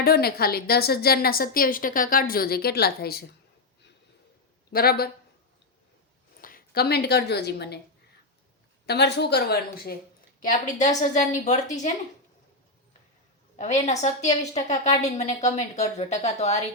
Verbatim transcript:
કાઢો ને ખાલી દસ હજારના સત્યાવીસ ટકા કાઢજો જે કેટલા થાય છે બરાબર. કમેન્ટ કરજો જી મને. તમારે શું કરવાનું છે કે આપણી દસ હજારની ભરતી છે ને, હવે એના સત્યાવીસ ટકા કાઢીને મને કમેન્ટ કરજો. ટકા તો આ રીતે